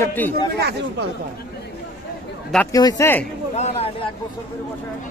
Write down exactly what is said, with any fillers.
দাঁত কি হয়েছে?